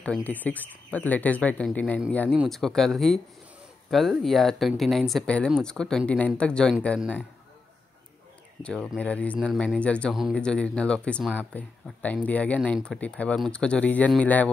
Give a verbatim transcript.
Twenty six but latest by twenty nine, यानी मुझको कल ही कल या ट्वेंटी नाइन से पहले मुझको ट्वेंटी नाइन तक ज्वाइन करना है। जो मेरा रीजनल मैनेजर जो होंगे, जो रीजनल ऑफिस वहाँ पे, और टाइम दिया गया नाइन फोर्टी फाइव, और मुझको जो रीजन मिला है वो